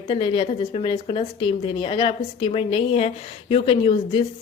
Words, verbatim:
ले लिया था जिसमें मैंने इसको ना स्टीम देनी है। अगर आपके स्टीमर नहीं है यू कैन यूज़ दिस